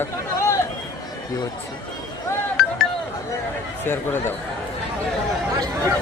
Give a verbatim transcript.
কি হচ্ছে শেয়ার করে দাও।